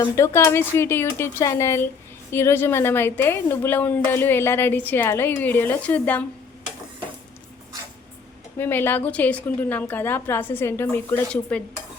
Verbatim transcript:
Welcome to Kavya sweet YouTube channel. ఈరోజు మనమైతే నువ్వుల ఉండలు ఎలా రెడీ చేయాలో ఈ వీడియోలో చూద్దాం. మేము ఎలాగూ చేసుకుంటున్నాం కదా, ఆ ప్రాసెస్ ఏంటో మీకు కూడా చూపె